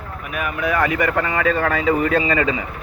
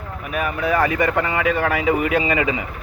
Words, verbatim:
പിന്നെ നമ്മുടെ അലിപരപ്പനങ്ങാടിയൊക്കെ കാണാൻ അതിൻ്റെ വീഡിയോ അങ്ങനെ ഇടുന്നത്.